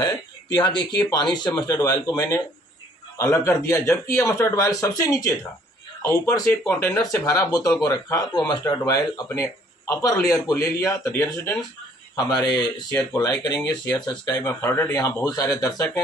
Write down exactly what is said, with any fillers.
है। तो यहाँ देखिए पानी से मस्टर्ड ऑयल को मैंने अलग कर दिया, जबकि यह मस्टर्ड ऑयल सबसे नीचे था और ऊपर से एक कंटेनर से भरा बोतल को रखा, तो वह मस्टर्ड ऑयल अपने अपर लेयर को ले लिया। तो डियर स्टूडेंट्स, हमारे शेयर को लाइक करेंगे, शेयर सब्सक्राइब में फॉरवर्ड। यहाँ बहुत सारे दर्शक हैं